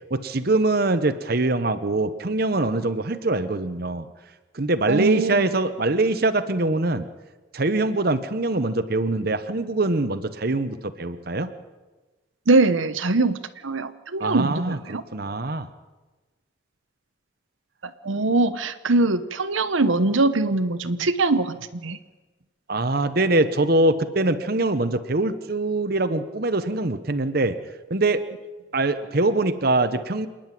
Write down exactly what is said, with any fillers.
뭐 지금은 이제 자유형하고 평영은 어느 정도 할 줄 알거든요. 근데 어. 말레이시아에서 말레이시아 같은 경우는 자유형보단 평영을 먼저 배우는데 한국은 먼저 자유형부터 배울까요? 네. 자유형부터 배워요. 평영을 먼저 아 배워요? 그렇구나. 아 어 그 평영을 먼저 배우는 거 좀 특이한 것 같은데. 아 네네. 저도 그때는 평영을 먼저 배울 줄이라고 꿈에도 생각 못 했는데 근데 알 배워 보니까 이제 평